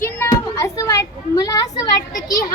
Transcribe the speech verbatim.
असं वाट मला असं वाटतं की